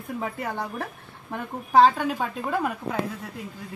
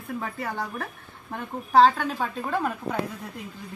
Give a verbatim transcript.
బట్టి అలా కూడా మనకు ప్యాటర్న్ బట్టి కూడా మనకు ప్రైజెస్ అయితే ఇంక్రీజ్